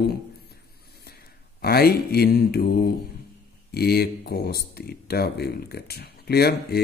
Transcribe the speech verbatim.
I into a cos theta we will get. Clear? A